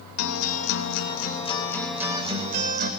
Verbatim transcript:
(no speech)